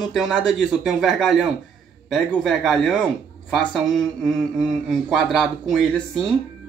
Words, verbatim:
não tenho nada disso, eu tenho um vergalhão. Pegue o vergalhão, faça um, um, um quadrado com ele assim,